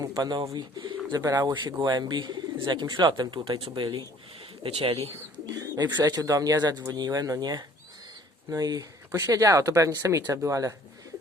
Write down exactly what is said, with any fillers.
Panowi zebrało się gołębi z jakimś lotem tutaj, co byli, lecieli. No i przyleciał do mnie, zadzwoniłem, no nie. No i posiedziało, to pewnie samica była, ale